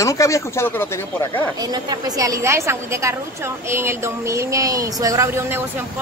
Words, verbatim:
Yo nunca había escuchado que lo tenían por acá. Es nuestra especialidad, el sándwich de carrucho. En el dos mil mi suegro abrió un negocio en